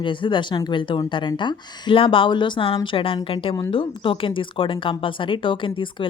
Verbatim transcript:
చేసి దర్శనానికి వెళ్తూ ఉంటారంట. ఇలా బావుల్లో స్నానం చేయడానికంటే ముందు టోకెన్ తీసుకోవడం కంపల్సరీ. టోకెన్ తీసుకు